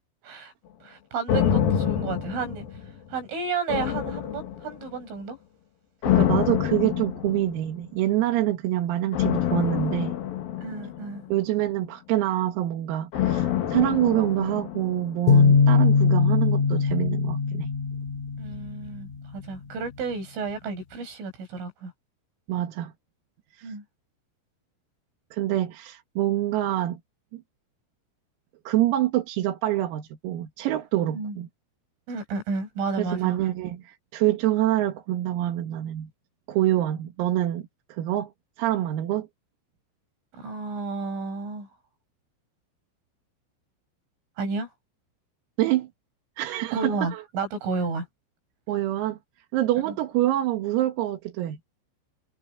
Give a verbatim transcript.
받는 것도 좋은 것 같아요. 한, 한 일 년에 한, 한 번? 한두 번 정도? 그러니까 나도 그게 좀 고민돼. 옛날에는 그냥 마냥 집이 좋았는데 응, 응. 요즘에는 밖에 나와서 뭔가 사람 구경도 하고 뭐 다른 구경하는 것도 재밌는 것 같긴 해. 음, 맞아. 그럴 때 있어야 약간 리프레시가 되더라고요. 맞아. 응. 근데 뭔가 금방 또 기가 빨려가지고 체력도 그렇고. 응, 응, 응, 응. 맞아, 그래서 맞아. 만약에 둘 중 하나를 고른다고 하면 나는 고요한. 너는 그거? 사람 많은 곳? 어, 아니요. 네? 고요한. 나도 고요한. 고요한? 근데 너무 응. 또 고요하면 무서울 것 같기도 해.